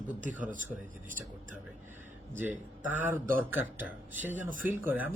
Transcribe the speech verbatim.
বুদ্ধি খরচ করে এই জিনিসটা করতে হবে যে তার দরকারটা সে যেন ফিল করে। আমি